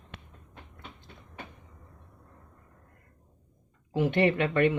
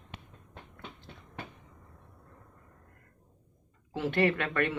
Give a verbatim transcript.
กรุงเทพและปริมณฑล